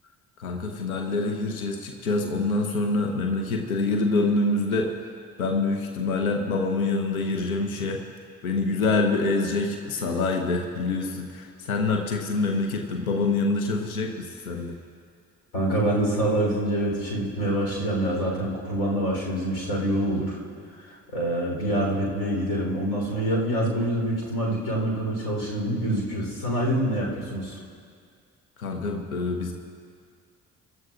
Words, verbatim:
Kanka finallere gireceğiz, çıkacağız. Ondan sonra memleketlere geri döndüğümüzde ben büyük ihtimalle babamın yanında gireceğim işe. Beni güzel bir ezecek saraydı biliyorsun. Sen ne yapacaksın memlekette? Babanın yanında çalışacak mısın sen de? Kanka ben de sağlar gidince evet işe gitmeye başlayacağım ya. Zaten kurbanla başlıyor. Bizim işler yoğun olur. Ee, bir yardım etmeye giderim. Ondan sonra ya- yaz boyunca büyük ihtimal dükkanda kalır çalışırım gibi gözüküyor. Siz sanayide ne yapıyorsunuz? Kanka e, biz